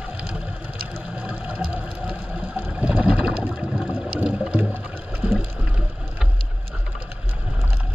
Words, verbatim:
(no speech)